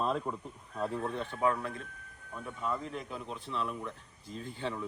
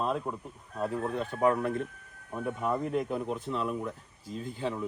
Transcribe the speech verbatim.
മാറിക്കൊടുത്തു. ആദ്യം കുറച്ച് കഷ്ടപ്പാടുണ്ടെങ്കിലും അവൻ്റെ ഭാവിയിലേക്ക് അവന് കുറച്ച് നാളും കൂടെ ജീവിക്കാനുള്ള